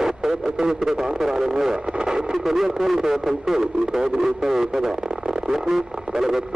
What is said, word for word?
سنة ألفين وثلاثة عشر على الهواء. الاتفاقية الخامسة والخمسون لشهاد الإنسان والفضاء. نحن طلبة